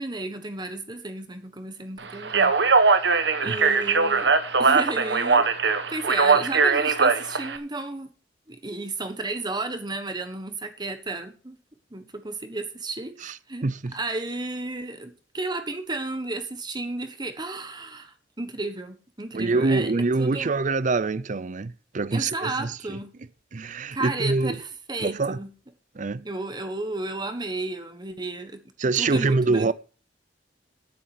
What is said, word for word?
Que eu tenho vários desenhos, né, que eu comecei no T T. Yeah, we don't want to do anything to scare your children. That's the last thing we want to do. We don't want to scare anybody. Então, e são três horas, né, Mariana não se aquieta pra conseguir assistir. Aí, fiquei lá pintando e assistindo e fiquei... Ah, incrível, incrível. Uniu o útil ao agradável, então, né? Pra conseguir Exato. assistir. Cara, tu... é perfeito. É. Eu, eu, eu amei, eu amei. Você assistiu o filme do Rock?